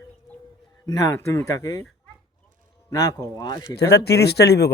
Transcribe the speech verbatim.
না তুমি তাকে না কো সেটা তিরিশটা নিবে।